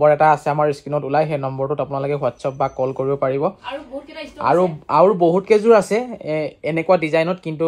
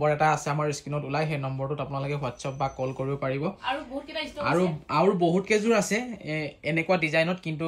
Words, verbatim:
number এটা আছে আমাৰ স্ক্ৰিনত ওলাই সেই নম্বৰটোত আপোনালোকে হোৱাটছআপ বা কল কৰিব পাৰিব আৰু বহুত কেইটা ষ্টক আছে আৰু আৰু বহুত কেজুৰ আছে এনেকুৱা ডিজাইনত কিন্তু